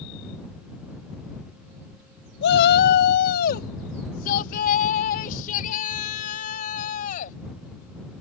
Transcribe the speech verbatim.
Woo! Sophie Sugar!